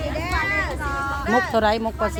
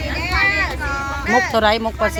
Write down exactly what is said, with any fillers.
มุกเท่าไรมุกปลา